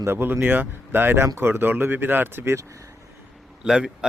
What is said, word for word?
bulunuyor. Dairem koridorlu bir bir artı bir.